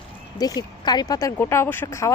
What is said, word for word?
দেখি কারি পাতার গোটা অবশ্য খাওয়া